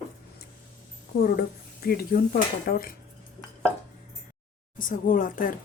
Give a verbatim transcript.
कोरडं पीठ घेऊन पोळपाटावर असा गोळा तयार